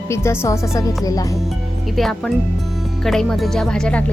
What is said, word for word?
Pizza sauce असा घेतलेला आहे. इथे आपण कढईमध्ये ज्या भाज्या टाकल्या